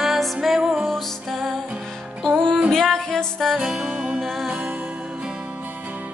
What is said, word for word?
Más me gusta un viaje hasta la luna.